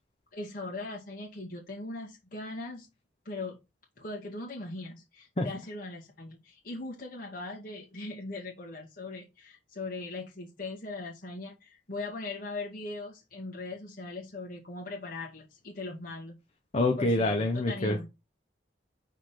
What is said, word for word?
el sabor de la lasaña que yo tengo unas ganas, pero con el que tú no te imaginas, de hacer una lasaña. Y justo que me acabas de, de- de recordar sobre, sobre la existencia de la lasaña, voy a ponerme a ver videos en redes sociales sobre cómo prepararlas y te los mando, Ok, por si de dale, pronto te me quedo, animas.